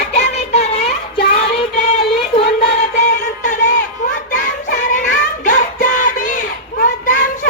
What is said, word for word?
ಚಾರಿತೆಯಲ್ಲಿ ಸುಂದರತೆ ಇರುತ್ತದೆ.